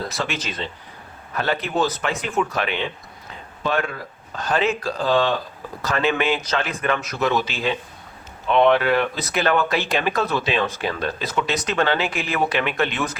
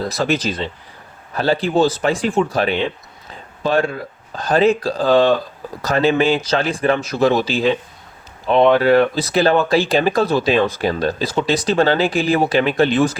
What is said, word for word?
सभी चीज़ें। हालांकि वो स्पाइसी फूड खा रहे हैं, पर हर एक खाने में चालीस ग्राम शुगर होती है और इसके अलावा कई केमिकल्स होते हैं उसके अंदर। इसको टेस्टी बनाने के लिए वो केमिकल यूज़